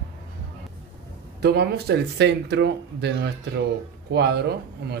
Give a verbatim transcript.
Tomamos el centro de nuestro cuadro,